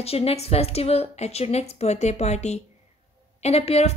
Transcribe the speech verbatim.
at your next festival, at your next birthday party, and a pair of